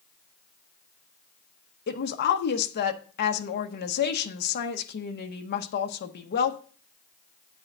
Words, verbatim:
It was obvious that, as an organization, the science community must also be well